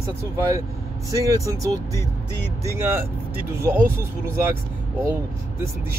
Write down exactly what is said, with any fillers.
dazu, weil Singles sind so die, die Dinger, die du so aussuchst, wo du sagst, wow, das sind die